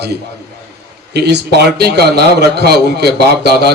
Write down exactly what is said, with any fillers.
कि इस पार्टी का नाम रखा उनके बाप दादा